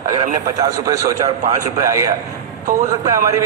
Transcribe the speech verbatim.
अगर हमने पचास रुपए सोचा और पांच रुपए आ गया तो हो सकता है हमारी